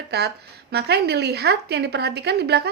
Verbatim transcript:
dekat, maka yang dilihat, yang diperhatikan di belakang